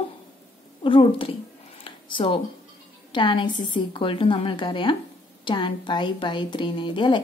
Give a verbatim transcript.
root three. So tan x is equal to nammalkariya tan pi by three ne idiyale.